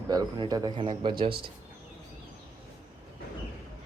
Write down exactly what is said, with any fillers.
ব্যালকনিটা দেখেন একবার জাস্ট,